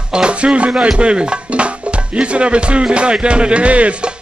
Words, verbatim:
On Tuesday night, baby. Each and every Tuesday night down at the edge.